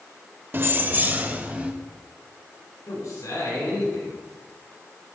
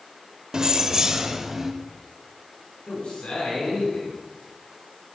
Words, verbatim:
Don't say anything.